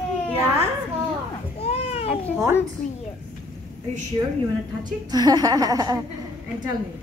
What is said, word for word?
Yeah? Yeah? Hot. Hot? Are you sure you want to touch it? And tell me.